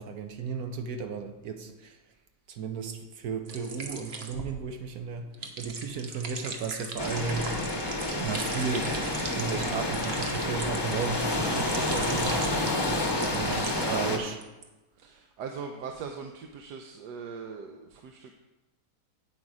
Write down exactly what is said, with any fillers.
Argentinien und so geht, aber jetzt zumindest für Peru und Kolumbien, wo ich mich in der über die Küche informiert habe, war es ja vor allem ja, viel in den Arten von Fleisch. Also was ja so ein typisches äh, Frühstück